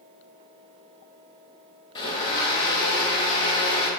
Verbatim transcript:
(no speech)